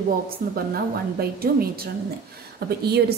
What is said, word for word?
Box എന്ന് പറഞ്ഞാൽ one by two metre ആണ്. അപ്പോൾ ഈ ഒരു